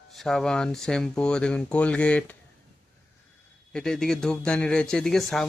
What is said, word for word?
সাবান, শ্যাম্পু, দেখুন কোলগেট, এটা এদিকে ধূপদানি রয়েছে, এদিকে সাবান